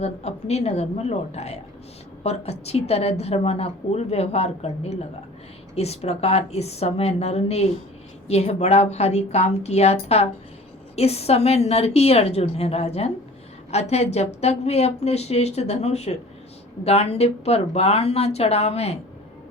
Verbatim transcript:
अपने नगर में लौट आया और अच्छी तरह धर्मानुकूल व्यवहार करने लगा। इस प्रकार इस समय नर ने यह बड़ा भारी काम किया था। इस समय नर ही अर्जुन है राजन, अतः जब तक वे अपने श्रेष्ठ धनुष गांडीव पर बाण न चढ़ावें